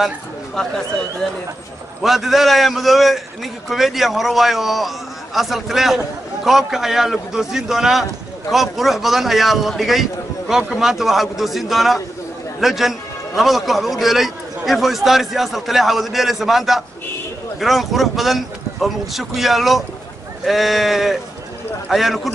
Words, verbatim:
وهذا يا مدوي نيجي كوميديا هرواي أصل تلاح كوب كأيال القدوسين دونا كوب قروح بدن أيال لقي كوب كمان تبع القدوسين دونا لجن لما ذكوا بقول لي إيفو ستاريس أصل تلاح وذي لي سمانتا جرام قروح بدن ومقدشكوا يالله أيال